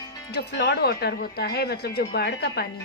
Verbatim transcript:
जो flood water होता है, मतलब जो बाढ़ का पानी